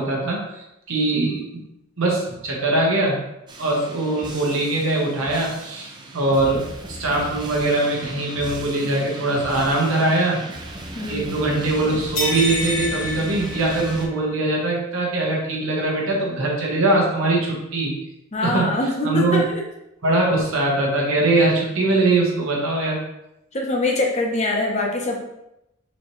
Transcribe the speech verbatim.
होता था कि बस चक्कर आ गया और उसको वो लेके गए, उठाया और स्टाफ रूम वगैरह में कहीं पे उनको ले जाके थोड़ा सा आराम कराया। एक दो घंटे वो लोग सो भी लेते थे कभी कभी, या फिर उनको बोल दिया जाता था कि अगर ठीक लग रहा बेटा तो घर चले जाओ, आज तुम्हारी छुट्टी। हाँ हम लोग बड़ा गुस्सा आता था कि अरे यार छुट्टी मिल गई, उसको बताओ यार। सिर्फ हमें चक्कर नहीं आ रहा है, बाकी सब